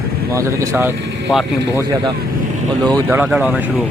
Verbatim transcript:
market के साथ parking बहुत ज़्यादा और लोग दड़ा दड़ा आना शुरू हो